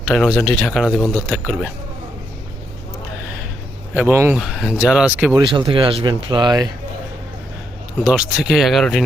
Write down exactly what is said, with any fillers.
Train নৌযানটি Dhaka নদী বন্দর ত্যাগ করবে। এবং যারা আজকে বরিশাল থেকে আসবেন প্রায় দশ থেকে এগারোটি